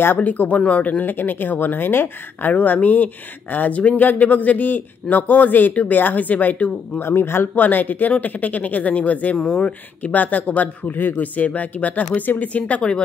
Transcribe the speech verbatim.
या বুলি ক'ব নোৱাৰো তেনেহলে কেনেকৈ হ'ব নহয় নে আৰু আমি জুবিন গাৰ্গ দেৱক যদি নকওঁ যে এইটো বেয়া হৈছে বা এইটো আমি ভাল পোৱা নাই তেতিয়ানো তেখেতে কেনেকৈ জানিব যে মোৰ কিবা এটা ক'বাত ভুল হৈ গৈছে বা কিবা এটা হৈছে বুলি চিন্তা কৰিব